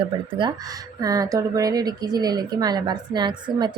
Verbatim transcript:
രേഖപ്പെടുത്തുക. തൊടുപുഴയിൽ ഇടുക്കി ജില്ലയിലേക്ക് മലബാർ സ്നാക്സ് മറ്റ്